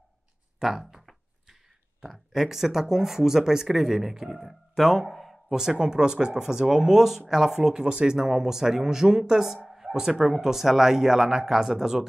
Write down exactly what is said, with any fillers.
Tá. Tá. É que você tá confusa para escrever, minha querida. Então, você comprou as coisas para fazer o almoço, ela falou que vocês não almoçariam juntas, você perguntou se ela ia lá na casa das outras